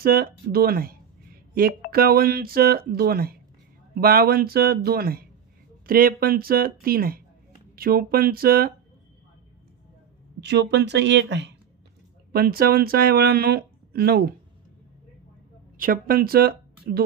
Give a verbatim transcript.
दोन आहे, एक्कावन्नचं दोन आहे, बावन्नचं दोन आहे, त्रेपन्नचं तीन आहे, चोपन्नचं चोपन्नचं एक आहे, पंचावन्नचं आहे बाळांनो नऊ, छप्पन्नचं